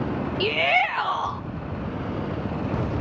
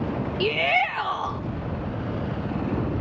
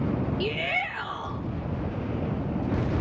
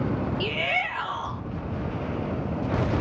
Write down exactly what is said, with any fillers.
Yeah!